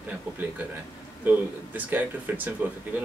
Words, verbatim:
अपने आप को प्ले कर रहा है, तो this character fits him perfectly well.